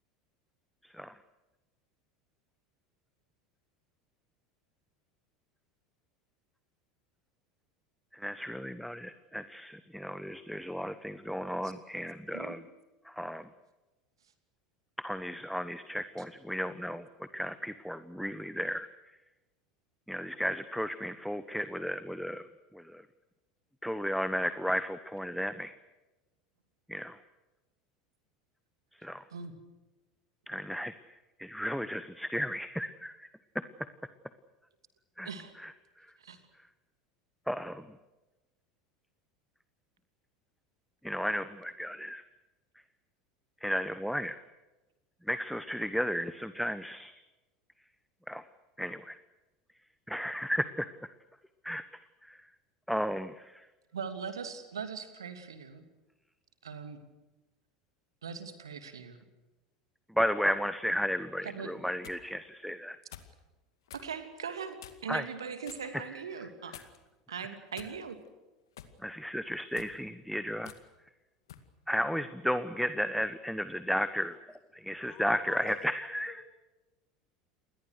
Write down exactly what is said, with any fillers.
So. And that's really about it. That's, you know, there's there's a lot of things going on, and uh, um, on these on these checkpoints, we don't know what kind of people are really there. You know, these guys approached me in full kit with a with a with a totally automatic rifle pointed at me. You know, so I mean, I, it really doesn't scare me. um, you know, I know who my God is, and I know who I am. Mix those two together, and sometimes, well, anyway. um, well, let us let us pray for you. Um, let us pray for you. By the way, I want to say hi to everybody in the room. I didn't get a chance to say that. Okay, go ahead. And hi. Everybody can say hi to you. Oh, I I you. I see Sister Stacy, Deidre. I always don't get that end of the doctor. It says doctor. I have to.